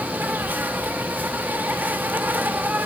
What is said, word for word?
(no speech)